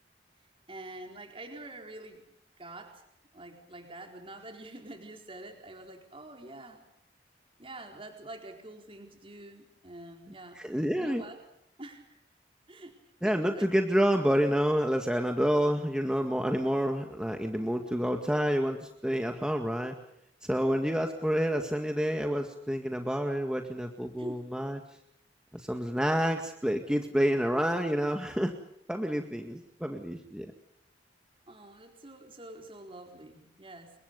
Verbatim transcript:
And like I never really got like like that, but now that you that you said it, I was like, oh yeah, yeah, that's like a cool thing to do. And yeah, you know Yeah, what? yeah, not to get drunk, but you know, as an adult, you're not more anymore uh, in the mood to go outside. You want to stay at home, right? So when you asked for it, a sunny day, I was thinking about it, watching a football match, uh, some snacks, play, kids playing around, you know, family things, family, yeah. Oh, that's so so so lovely. Yes.